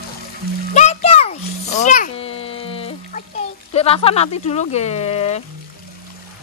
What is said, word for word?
Oke. Oke. Dek Rafa nanti dulu nggih.